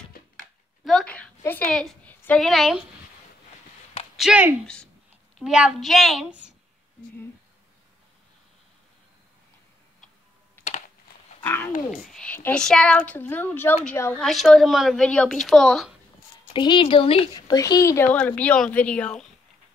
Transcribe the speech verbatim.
Look, this is, say your name. James. We have James. Mm-hmm. Ow. And shout out to Lil Jojo. I showed him on a video before, but he delete, but he didn't want to be on video.